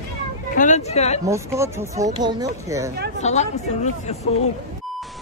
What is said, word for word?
Karaciğer. Moskova çok soğuk olmuyor ki. Salak mısın? Rusya soğuk.